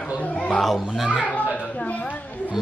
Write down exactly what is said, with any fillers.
Baho mo na na.